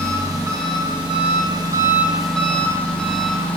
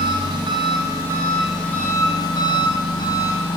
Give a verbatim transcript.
(no speech)